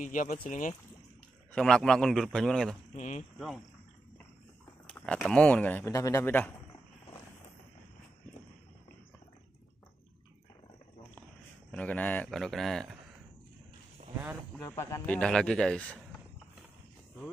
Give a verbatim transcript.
Iya apa jenenge? Sing mlaku-mlaku ndur banyu ngono gitu. Heeh. Dong. Ketemu ngene, pindah-pindah pindah. Kono kena, kono kena. Pindah lagi guys.